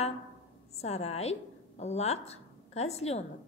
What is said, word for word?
Сарай, лак, козленок.